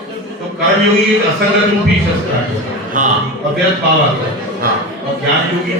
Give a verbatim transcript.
तो कर्मयोगी एक असंगत रूपी शस्त्र है। हाँ। और फिर पावर। हाँ। और ज्ञान योगी